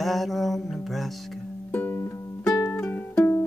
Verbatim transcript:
Battle, Nebraska.